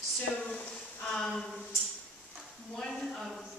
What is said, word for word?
So um, one of